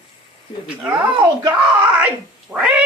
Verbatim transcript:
Oh, God!